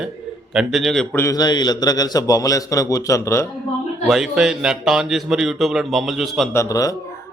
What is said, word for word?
కంటిన్యూగా ఎప్పుడు చూసినా వీళ్ళిద్దరూ కలిసి బొమ్మలు వేసుకుని కూర్చుంటారు. వైఫై నెట్ ఆన్ చేసి మరి యూట్యూబ్లో బొమ్మలు చూసుకుంటారు.